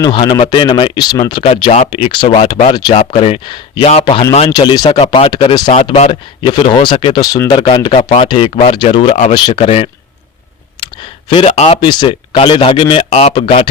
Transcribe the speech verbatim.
हनुमते नमः इस मंत्र का जाप एक सौ आठ बार जाप करें, या आप हनुमान चालीसा का पाठ करें सात बार, या फिर हो सके तो सुंदरकांड का पाठ एक बार जरूर अवश्य करें। फिर आप इस काले धागे में आप गांठें